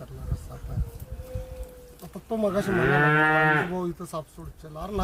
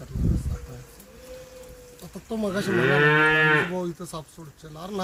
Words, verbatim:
करणार असं आता आता तो मगाशी म्हणाला इथं सापसूड चला